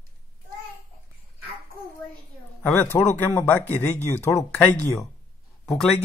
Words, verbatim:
હવે થોડુંક એમાં બાકી રહી ગયું, થોડુંક ખાઈ ગયો. ભૂખ લાગી